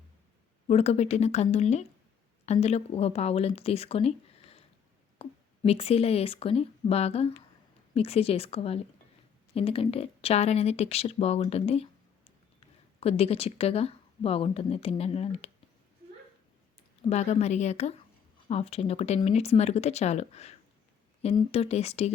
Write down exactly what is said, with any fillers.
ఉడకబెట్టిన కందుల్ని అందులో ఒక పావులంత తీసుకొని మిక్సీలో వేసుకొని బాగా మిక్సీ చేసుకోవాలి. ఎందుకంటే చారు అనేది టెక్స్చర్ బాగుంటుంది, కొద్దిగా చిక్కగా బాగుంటుంది తినడానికి. బాగా మరిగాక ఆఫ్ చేయండి. ఒక టెన్ మినిట్స్ మరిగితే చాలు. ఎంతో టేస్టీగా